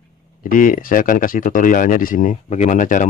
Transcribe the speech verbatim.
Jadi saya akan kasih tutorialnya di sini bagaimana cara